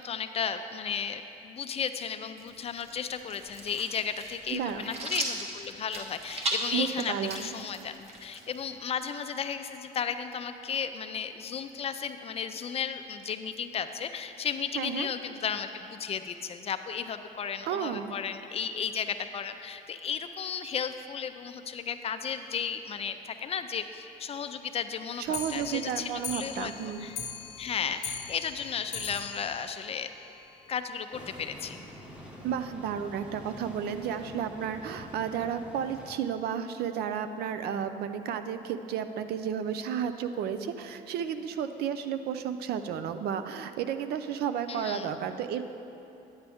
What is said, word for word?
তো অনেকটা মানে বুঝিয়েছেন এবং বুঝানোর চেষ্টা করেছেন যে এই জায়গাটা থেকে এইভাবে না দারুণ! করে এইভাবে করলে ভালো হয় এবং বুঝতে এইখানে আপনি পারলাম। একটু সময় দেন। এবং মাঝে, মাঝে দেখা গেছে যে তারা কিন্তু আমাকে মানে Zoom ক্লাসে মানে Zoom এর যে মিটিংটা আছে সেই মিটিং হ্যাঁ, এ হ্যাঁ। নিয়েও কিন্তু তারা আমাকে বুঝিয়ে দিচ্ছেন যে আপু এভাবে করেন, ওভাবে ও! করেন, এই, এই জায়গাটা করেন। তো এইরকম হেল্পফুল এবং হচ্ছে হলো গিয়ে কাজের যেই মানে থাকে না যে সহযোগিতার যে মনোভাবটা সেটা সহযোগিতার ছিল বলেই মনোভাবটা। হয়তো হুম। হ্যাঁ, এটার জন্য আসলে আমরা আসলে কাজগুলো করতে পেরেছি। বাহ! দারুণ একটা কথা বললেন যে আসলে আপনার আ যারা কলিগ ছিল বা আসলে যারা আপনার আ মানে কাজের ক্ষেত্রে আপনাকে যেভাবে সাহায্য করেছে, সেটা কিন্তু সত্যিই আসলে প্রশংসাজনক বা এটা কিন্তু আসলে সবাই করা হুম। দরকার। তো এর